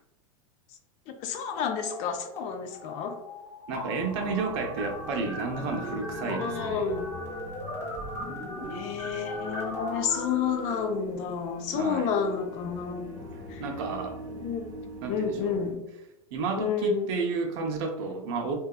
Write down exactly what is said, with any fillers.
そうなんですか、そうなんですか。なんかエンタメ業界ってやっぱりなんだかんだ古臭いですね。うん。ええ、そうなんだ。そうはい。なのかな。なんか、うん、なんて言うんでしょう。うん、今うん。うん。時っていう感じだと、まあ、